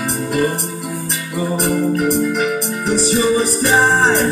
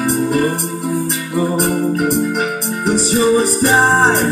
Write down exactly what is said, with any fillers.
Oh, oh, 'cause you're a star.